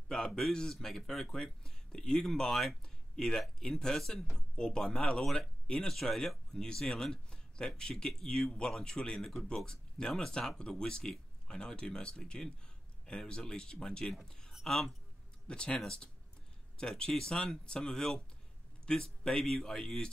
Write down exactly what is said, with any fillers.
uh, boozers, make it very quick, that you can buy either in person or by mail order in Australia or New Zealand that should get you well and truly in the good books. Now I'm going to start with a whiskey. I know I do mostly gin, and there was at least one gin. Um, the Tannist. It's out of Cheer Sun, Somerville. This baby I used